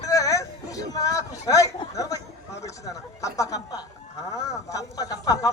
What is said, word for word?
కృష్ణ కృష్ణ కప్ప కప్ప కప్ప కప్ప